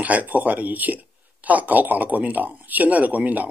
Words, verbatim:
还破坏了一切，他搞垮了国民党。现在的国民党